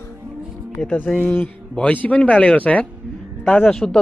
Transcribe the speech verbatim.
यता चाहिँ भैँसी पनि पालेको छ यार, ताजा शुद्ध